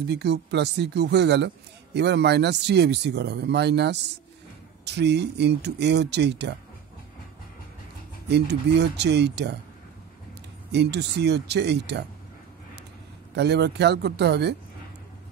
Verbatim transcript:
B cube plus C cube হয়ে গেল। এবার minus three A B C করা হবে, মাইনাস থ্রি ইন্টু এ হচ্ছে এইটা, ইন্টু বি হচ্ছে এইটা, ইন্টু সি হচ্ছে এইটা। তাহলে এবার খেয়াল করতে হবে